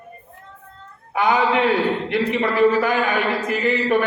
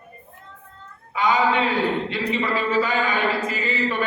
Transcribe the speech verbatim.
आज जिनकी प्रतियोगिताएं आयोजित की गई तो